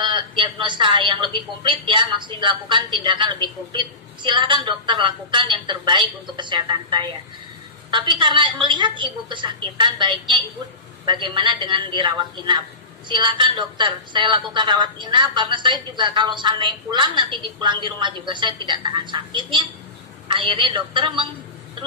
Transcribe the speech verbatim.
diagnosa yang lebih komplit ya, maksudnya dilakukan tindakan lebih komplit, silahkan dokter lakukan yang terbaik untuk kesehatan saya. Tapi karena melihat ibu kesakitan, baiknya ibu bagaimana dengan dirawat inap. Silakan dokter, saya lakukan rawat inap karena saya juga kalau seandainya pulang nanti dipulang di rumah juga saya tidak tahan sakitnya. Akhirnya dokter meng